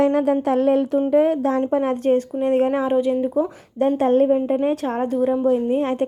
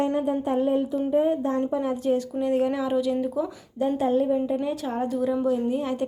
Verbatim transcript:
అయినా దాని తల్లి వెళ్తుంటే దాని పని అది చేసుకునేది. కానీ ఆ రోజు ఎందుకో దాని తల్లి వెంటనే చాలా దూరం పోయింది. అయితే